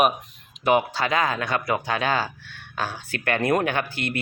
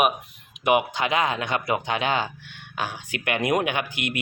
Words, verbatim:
ดอกทาด้านะครับดอกทาด้าอ่าสิบแปดนิ้วนะครับ ที บี